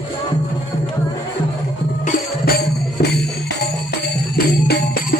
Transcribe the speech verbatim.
(no speech)